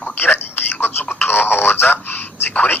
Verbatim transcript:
kugira ingingo zo gutohoza zikurikira